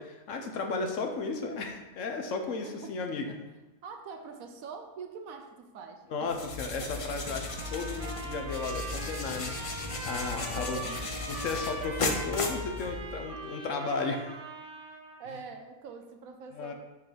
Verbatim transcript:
Ah, você trabalha só com isso? É, é só com isso, sim, amigo. Ah, tu é professor? E o que mais que tu faz? Nossa, cara, essa frase eu acho que todo mundo que já viu ela vai condenar a, a ouvir. Você é só professor ou você tem um, um, um trabalho? É, como se professor...